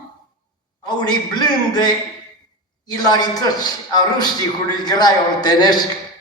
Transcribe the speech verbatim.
a unei blânde ilarități a rusticului graiul oltenesc,